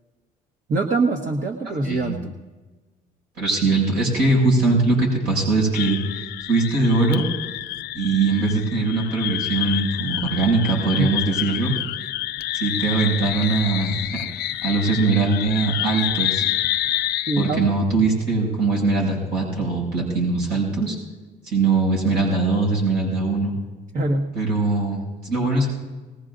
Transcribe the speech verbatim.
No tan bastante alto, pero sí alto. Eh, pero sí, alto. Es que justamente lo que te pasó es que subiste de oro y en vez de tener una progresión como orgánica, podríamos decirlo, sí te aventaron a, a los esmeralda altos, Sí, porque no ah, tuviste como esmeralda cuatro o platinos altos, sino esmeralda dos, esmeralda uno. claro. Pero lo bueno es